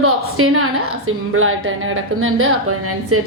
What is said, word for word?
Box chain ആണ്, simple ആയിട്ട് തന്നെ കിടക്കുന്നുണ്ട്. അപ്പോൾ അതിനനുസരിച്ച്